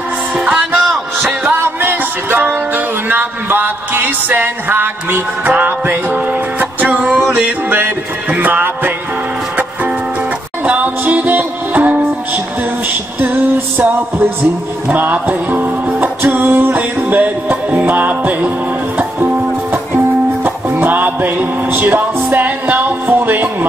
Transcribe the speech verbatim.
I know she love me, she don't do nothing but kiss and hug me. My baby, true little baby, my baby. No cheating, everything she do, she do so pleasing. My baby, true little baby, my baby. My baby, she don't stand no fooling.